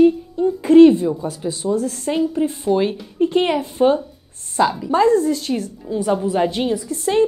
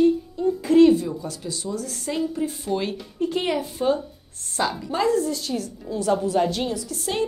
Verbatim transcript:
incrível com as pessoas e sempre foi, e quem é fã sabe. Mas existem uns abusadinhos que sempre